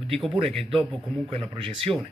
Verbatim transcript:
Dico pure che dopo comunque la processione